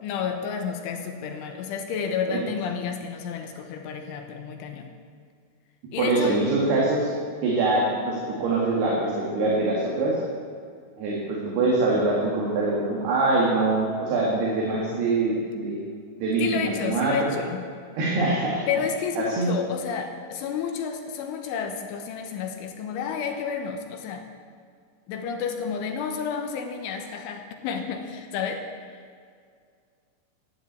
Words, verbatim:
No, todas nos caen súper mal. O sea, es que de verdad tengo amigas que no saben escoger pareja, pero muy cañón. Y de Por eso, en hecho, esos casos que ya, pues tú conoces la perspectiva de las otras, eh, pues tú puedes hablar dar un comentario como, ay, no, o sea, desde más de, de, de sí lo he víctima, hecho, como, sí lo he ay, hecho. Pero es que es mucho, así, o sea, son muchos, son muchas situaciones en las que es como de, ay, hay que vernos. O sea, de pronto es como de, no, solo vamos a ir niñas, ajá. ¿Sabes?